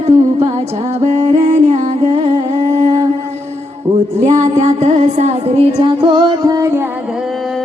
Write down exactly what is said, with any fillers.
तुपाच्या बरण्याग उतल्या त्यात सागरीच्या कोठल्या ग